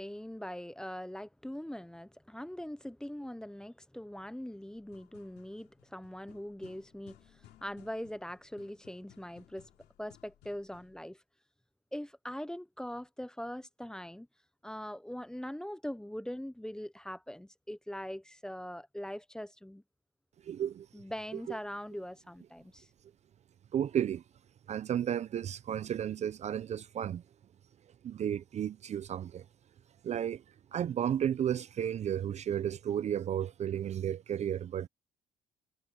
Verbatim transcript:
train by uh, like two minutes, and then sitting on the next one lead me to meet someone who gives me advice that actually changed my pers- perspectives on life. If I didn't cough the first time, uh, one, none of the wouldn't will happens. It likes uh, life just bends around you sometimes. Totally. And sometimes these coincidences aren't just fun, they teach you something. Like, I bumped into a stranger who shared a story about failing in their career but